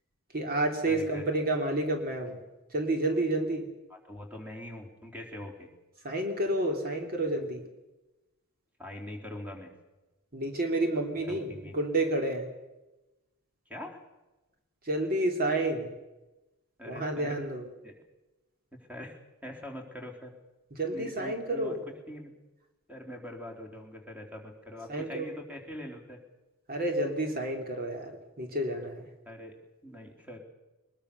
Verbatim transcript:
कि आज से इस अरे फिर कंपनी का मालिक अब मैं हूँ। जल्दी जल्दी जल्दी। हाँ, तो वो तो मैं ही हूँ, तुम कैसे होगे? साइन करो, साइन करो जल्दी। साइन नहीं करूंगा मैं। नीचे मेरी मम्मी नहीं, कंपनी में गुंडे खड़े हैं। क्या? जल्दी साइन। अरे वहां सर, ध्यान दो। सर ऐसा मत करो सर। जल्दी मेरी साइन कंपनी करो। और कुछ नहीं है। सर मैं बर्बाद हो जाऊंगा सर, ऐसा मत करो, आपको साइन चाहिए करो। तो पैसे ले लो सर। अरे जल्दी साइन करो यार, नीचे जाना है। अरे नहीं सर।